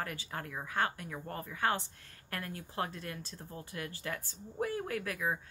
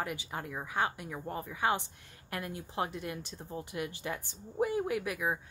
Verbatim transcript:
wattage out of your house in your wall of your house, and then you plugged it into the voltage that's way way bigger